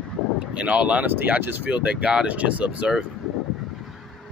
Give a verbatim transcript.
In all honesty, I just feel that God is just observing.